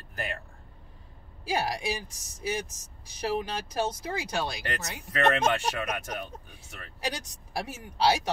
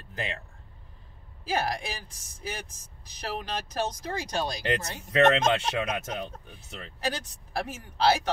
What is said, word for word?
there. Yeah, it's it's show not tell storytelling, it's right? It's very much show not tell story. And it's, I mean, I thought